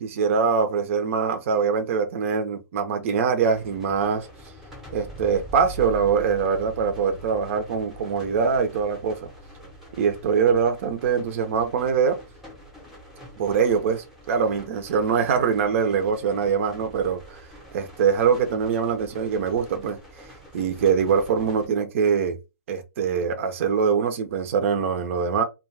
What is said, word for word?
quisiera ofrecer más, o sea, obviamente voy a tener más maquinarias y más este, espacio, la, la verdad, para poder trabajar con comodidad y toda la cosa. Y estoy de verdad bastante entusiasmado con la idea. Por ello, pues, claro, mi intención no es arruinarle el negocio a nadie más, ¿no? Pero este, es algo que también me llama la atención y que me gusta, pues. Y que de igual forma uno tiene que este, hacerlo de uno sin pensar en lo, en lo demás.